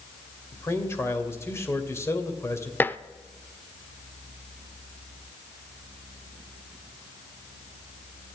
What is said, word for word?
The Supreme trial was too short to settle the question.